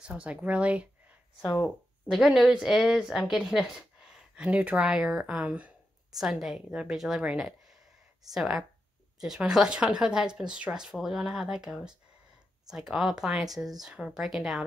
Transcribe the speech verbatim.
So I was like, really? So the good news is I'm getting a, a new dryer um, Sunday. They'll be delivering it. So I just want to let y'all know that it's been stressful. You don't know how that goes. It's like all appliances are breaking down.